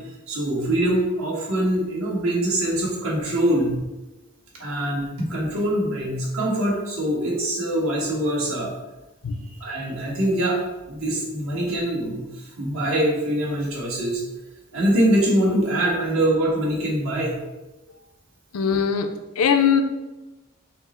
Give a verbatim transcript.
So freedom often, you know, brings a sense of control, and control brings comfort. So it's uh, vice versa. And I think, yeah, this money can buy freedom and choices. Anything that you want to add under what money can buy? Mm, in